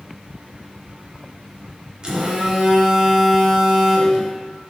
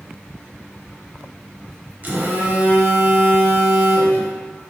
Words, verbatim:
(no speech)